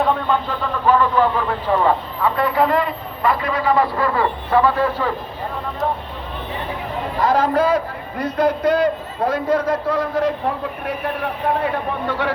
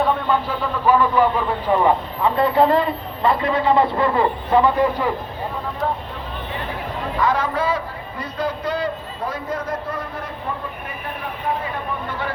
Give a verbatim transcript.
আগামী মানুষের জন্য গণদোয়া করবেন ইনশাআল্লাহ। আমরা এখানে মাগরিবের নামাজ পড়বো জামাতের সহিত। এখন আমরা আর আমরা নিজ দায়িত্বে ভলেন্টিয়ার দায়িত্ব পালন করে ফোন করতে এটা বন্ধ করে